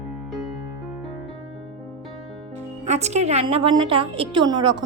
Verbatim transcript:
আজকের রান্না বান্নাটা একটু অন্যরকম